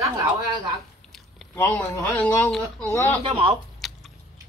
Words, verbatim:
Đắt lậu ha thật. Ngon mà hỏi là ngon nữa. Ngon số một.